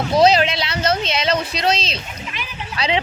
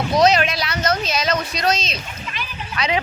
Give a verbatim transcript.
नको एवढ्या लांब जाऊन यायला उशीर होईल. अरे